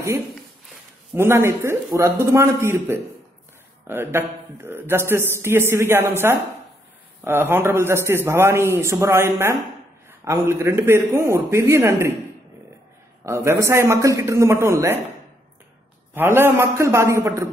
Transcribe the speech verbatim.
முன்னாநேத்து ஒரு அற்புதமான தீர்ப்பு justice D S Sivagnanam sir, honourable justice Bhavani Subbarayan ma'am, அவங்களுக்கு ரெண்டு பேருக்கும் ஒரு பெரிய நன்றி. விவசாய மக்கள் கிட்ட இருந்து மட்டும் இல்ல, பல மக்கள் பாதிக்கப்பட்டிருப்பாங்க.